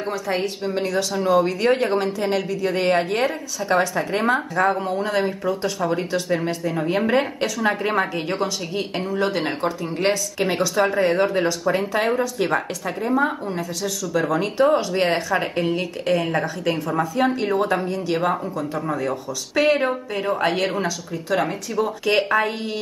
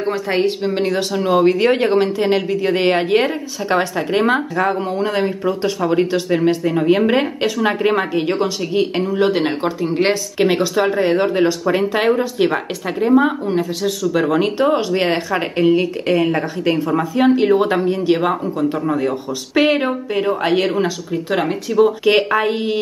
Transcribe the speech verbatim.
¿Cómo estáis? Bienvenidos a un nuevo vídeo. Ya comenté en el vídeo de ayer, sacaba esta crema, sacaba como uno de mis productos favoritos del mes de noviembre. Es una crema que yo conseguí en un lote en el Corte Inglés que me costó alrededor de los cuarenta euros. Lleva esta crema, un neceser súper bonito, os voy a dejar el link en la cajita de información, y luego también lleva un contorno de ojos. Pero, pero ayer una suscriptora me chivó que hay